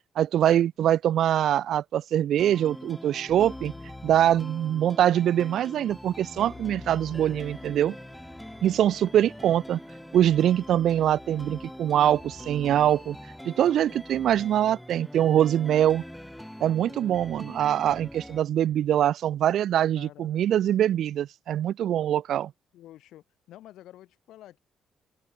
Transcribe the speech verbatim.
Aí tu vai, tu vai tomar a tua cerveja, o, o teu chopp, dá vontade de beber mais ainda, porque são apimentados os bolinhos, entendeu? E são super em conta. Os drinks também lá, tem drink com álcool, sem álcool, de todo jeito que tu imaginar lá tem. Tem um rosimel, é muito bom, mano. A, a, em questão das bebidas lá, são variedades de comidas e bebidas. É muito bom o local. Show, show. Não, mas agora eu vou te falar.